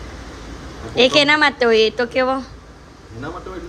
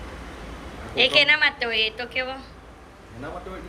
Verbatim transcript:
એક એના માટે હોય એ તો કેવો એના માટે હોય